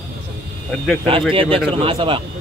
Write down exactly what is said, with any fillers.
ಅಧ್ಯಕ್ಷರು ಮಹಾಸಭಾ